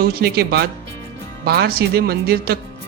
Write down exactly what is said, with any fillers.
पहुंचने के बाद बाहर सीधे मंदिर तक